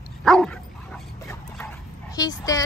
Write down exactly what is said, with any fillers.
He's dead.